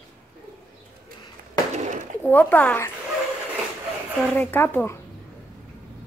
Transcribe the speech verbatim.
Opa! Corre, capo.